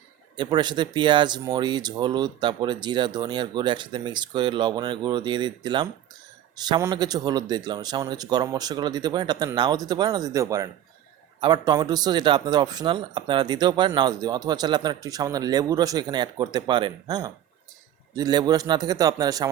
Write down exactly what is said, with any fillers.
এরপর এর সাথে পেঁয়াজ, মরিচ, হলুদ, তারপরে জিরা, ধনিয়ার গুঁড়ো একসাথে মিক্স করে লবণের গুঁড়ো দিয়ে দিলাম, সামান্য কিছু হলুদ দিয়ে দিলাম, সামান্য কিছু গরম মশলাগুলো দিতে পারেন, এটা আপনারা নাও দিতে পারেন, না দিতেও পারেন। আবার টমেটো সস, যেটা আপনাদের অপশনাল, আপনারা দিতেও পারেন, নাও দিতে পারেন, অথবা চাইলে আপনারা একটু সামান্য লেবুর রসও এখানে অ্যাড করতে পারেন। হ্যাঁ, যদি লেবুর রস না থাকে তো আপনারা